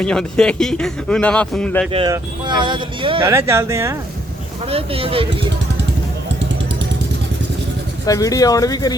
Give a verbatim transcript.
ਆਉਂਦੀ ਹੈਗੀ ਉਹ ਨਵਾਂ ਫੋਨ ਲੈ ਕੇ ਆਇਆ। ਆ ਜਾ ਚੱਲੀਏ ਚਲੇ ਚੱਲਦੇ ਆ। ਖੜੇ ਤੇਲ ਦੇਖ ਲਈਏ ਤਾਂ ਵੀਡੀਓ ਆਉਣ ਵੀ ਕਰੀ।